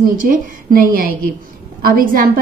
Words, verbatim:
नीचे नहीं आएगी। अब एग्जाम्पल